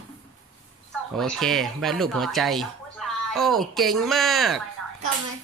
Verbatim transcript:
โอเควาดรูปหัวใจโอ้เก่งมาก